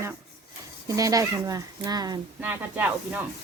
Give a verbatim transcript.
กินได้ได้คนว่าหน้าหน้าข้าเจ้าพี่น้อง